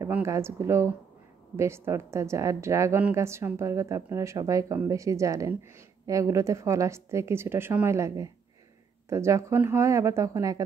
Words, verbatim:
এবং গাছগুলো বেশ তরতাজা। আর ড্রাগন গাছ সম্পর্কে তো আপনারা সবাই কম বেশি জানেন, এগুলোতে ফল আসতে কিছুটা সময় লাগে, তো যখন হয় আবার তখন একা